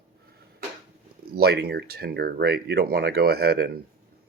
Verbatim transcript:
lighting your tinder, right? You don't want to go ahead and